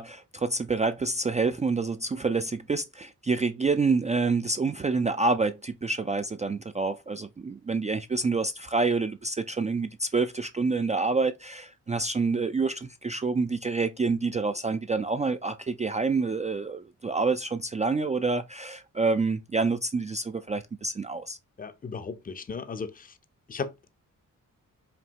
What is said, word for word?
trotzdem bereit bist zu helfen und da so zuverlässig bist. Wie reagieren, ähm, das Umfeld in der Arbeit typischerweise dann drauf? Also, m wenn die eigentlich wissen, du hast frei oder du bist jetzt schon irgendwie die zwölfte Stunde in der Arbeit und hast schon, äh, Überstunden geschoben, wie reagieren die darauf? Sagen die dann auch mal: „Ah, okay, geheim, äh, du arbeitest schon zu lange“, oder, ähm, ja, nutzen die das sogar vielleicht ein bisschen aus? Ja, überhaupt nicht, ne? Also, ich habe